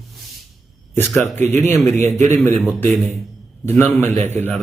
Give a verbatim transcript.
ਇਸ ਕਰਕੇ ਜਿਹੜੀਆਂ ਮੇਰੀਆਂ ਜਿਹੜੇ ਮੇਰੇ ਮੁੱਦੇ ਨੇ ਜਿਨ੍ਹਾਂ ਨੂੰ ਮੈਂ ਲੈ ਕੇ ਲੜ